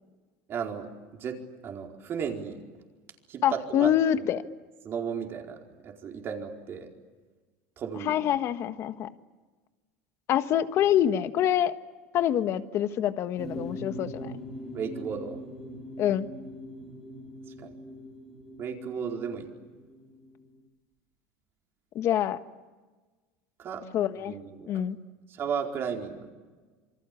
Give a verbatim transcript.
あの、ジェあの、船に引っ張あ、ってもらっふーって。て、スノボみたいなやつ、板に乗って飛ぶみたいな。はいはいはいはいはいはい。あ、す、これいいね。これ、カネ君がやってる姿を見るのが面白そうじゃない？ウェイクボード。うん。確かに。ウェイクボードでもいい。じゃあ、か、そうね。うん。シャワークライミング。